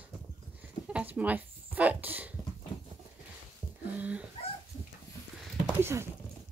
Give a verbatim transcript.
at my foot. Uh, these are